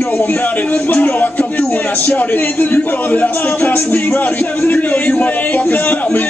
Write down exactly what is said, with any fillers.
You know I'm about it, you know I come through when I shout it. You know that I stay constantly rowdy. You know you motherfuckers about me.